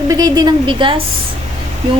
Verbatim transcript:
Bigay din ng bigas. Yung